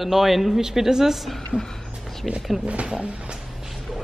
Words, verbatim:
Neun. Wie spät ist es? Ich will ja keine Uhr fahren.